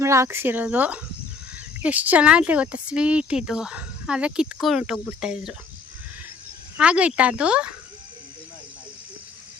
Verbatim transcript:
ಹಪ್ಪಳ ಹಾಕ್ಸಿರೋದು ಎಷ್ಟು ಚೆನ್ನಾಗಿದೆ ಗೊತ್ತಾ, ಸ್ವೀಟ್ ಇದು. ಆದರೆ ಕಿತ್ಕೊಂಡು ಹೊಂಟೋಗ್ಬಿಡ್ತಾಯಿದ್ರು. ಆಗೈತಾ ಅದು?